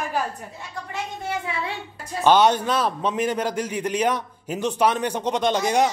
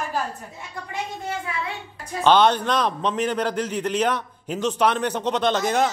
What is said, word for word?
आज ना मम्मी ने मेरा दिल जीत लिया, हिंदुस्तान में सबको पता लगेगा